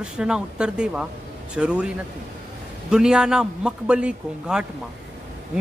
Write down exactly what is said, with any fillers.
પ્રશ્નના ઉત્તર દેવા જરૂરી નથી. દુનિયાના મકબલી ઘોંઘાટમાં